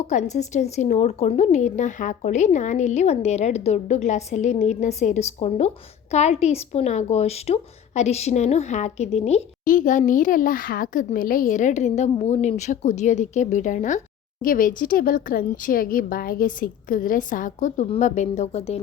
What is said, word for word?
Consistency ನೋಡಿಕೊಂಡು ನೀರನ್ನ ಹಾಕ್ಕೊಳ್ಳಿ. ನಾನಿಲ್ಲಿ ಒಂದೆರಡು ದೊಡ್ಡ ಗ್ಲಾಸಲ್ಲಿ ನೀರನ್ನ ಸೇರಿಸ್ಕೊಂಡು ಕಾಲು ಟೀ ಸ್ಪೂನ್ ಆಗುವಷ್ಟು ಅರಿಶಿನೂ ಹಾಕಿದ್ದೀನಿ. ಈಗ ನೀರೆಲ್ಲ ಹಾಕಿದ್ಮೇಲೆ ಎರಡರಿಂದ ಮೂರು ನಿಮಿಷ ಕುದಿಯೋದಕ್ಕೆ ಬಿಡೋಣ. ಹೀಗೆ ವೆಜಿಟೇಬಲ್ ಕ್ರಂಚಿಯಾಗಿ ಬಾಯಿಗೆ ಸಿಕ್ಕಿದ್ರೆ ಸಾಕು, ತುಂಬ ಬೆಂದೋಗೋದೇನು